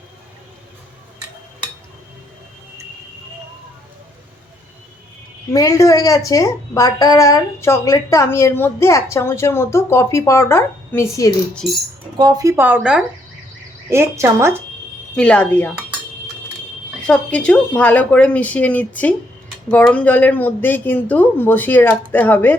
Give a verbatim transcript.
Melt হয়ে গেছে butter আর চকলেটটা। আমি এর মধ্যে এক চামচের মতো কফি পাউডার মিশিয়ে দিচ্ছি। কফি পাউডার এক চামচ মিলা দিয়া সব কিছু ভালো করে মিশিয়ে নিচ্ছি। গরম জলের মধ্যেই কিন্তু বসিয়ে রাখতে হবে,